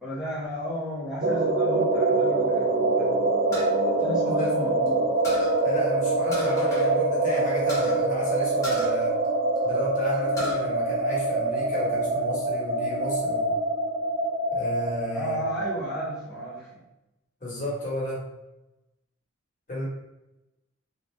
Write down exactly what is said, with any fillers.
Kalau jangan oh ngasih sudah lontar dulu terus sudah mau انا مش معنى المره اللي كنت تايه حاجه تانية. انا عسل اسود ده اللي هو بتاع احمد حلمي لما كان عايش في امريكا وكان اسمه مصري وجه مصر و... آه... اه ايوه عارفه عارفه بالظبط هو ده. فيلم